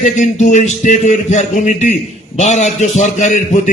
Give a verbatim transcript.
কিন্তু state welfare committee বা রাজ্য সরকারের প্রতি